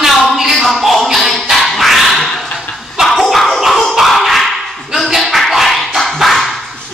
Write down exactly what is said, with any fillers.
nào như cái thằng bộ nhà này chặt mà. Bà cũng bà cũng bà cũng bà nhà. Ngưng cái bạc lại chặt bà.